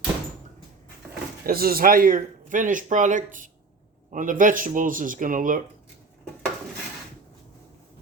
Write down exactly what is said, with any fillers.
This is how your finished product on the vegetables is going to look.